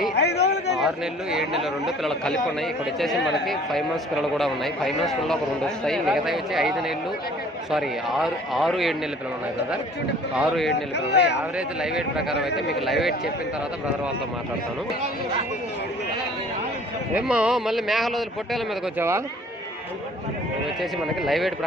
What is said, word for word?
ఆరు నెలలు ఏడు నెలలు రెండు పిల్లలు కలిపి ఉన్నాయి. ఇక్కడ వచ్చేసి మనకి ఫైవ్ మంత్స్ పిల్లలు కూడా ఉన్నాయి. ఫైవ్ మంత్స్ పిల్లలు ఒక రెండు వస్తాయి. మిగతా వచ్చి ఐదు నెలలు సారీ ఆరు ఆరు ఏడు నెలల పిల్లలు ఉన్నాయి బ్రదర్. ఆరు ఏడు నెలల పిల్లలు ఉన్నాయి. యావరేజ్ లైవ్ వెయిట్ ప్రకారం అయితే మీకు లైవ్ వెయిట్ చెప్పిన తర్వాత బ్రదర్ వాళ్ళతో మాట్లాడతాను. ఏమో మళ్ళీ మేఘాలు వదిలి పొట్టేల మీదకి వచ్చావా? ఇది వచ్చేసి మనకి లైవ్ వెయిట్